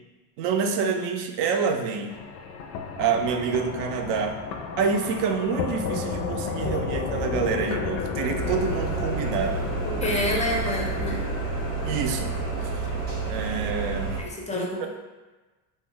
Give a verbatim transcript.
não necessariamente ela vem, a minha amiga do Canadá. Aí fica muito difícil de conseguir reunir aquela galera de novo. Teria que todo mundo combinar. Ela é ela, né? Isso. É... Se torna